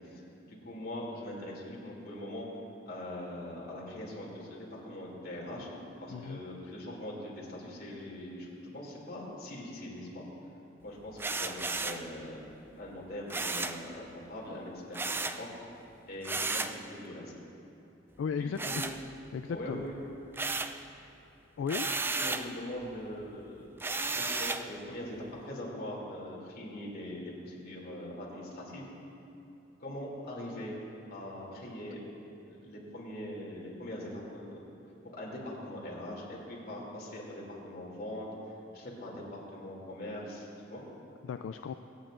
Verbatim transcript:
Du coup, moi, je m'intéresse uniquement pour le moment euh, à la création de ce département D R H parce Mhm. que le changement de, des statuts, c'est, je, je pense que c'est pas si difficile, n'est-ce pas? Moi, je pense qu'il faut être euh, un notaire ou bien un comptable, un expert en quelque sorte, et je pense que je fais le reste. Oui, Du exact, coup, ouais, exactement. ouais. Oui, Du coup, moi, je me demande euh, quelles sont les premières étapes après avoir euh, fini les, les procédures euh, administratives. Comment arriver à créer les premiers, les premières étapes euh, pour un département R H et puis pa- passer au département vente, je sais pas, département commerce, tu vois? d'accord, je comprends.